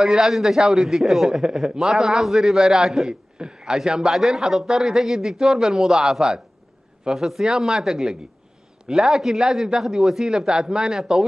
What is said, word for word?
لازم تشاور الدكتور ما تنظري براكي عشان بعدين حتضطري تجي الدكتور بالمضاعفات. ففي الصيام ما تقلقي، لكن لازم تاخدي وسيله بتاعت مانع طويل